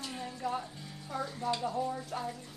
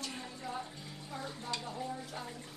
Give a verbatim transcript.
And got hurt by the horse. I